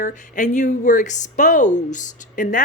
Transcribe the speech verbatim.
and you were exposed, and that